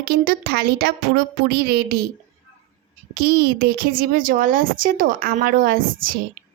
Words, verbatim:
কিন্তু থালিটা পুরোপুরি রেডি। কি দেখে জিভে জল আসছে তো? আমারও আসছে।